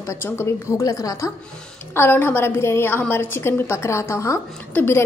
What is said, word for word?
बच्चों को भी भूख लग रहा था। अराउंड हमारा बिरयानी हमारा चिकन भी पक रहा था वहाँ, तो बिरयानी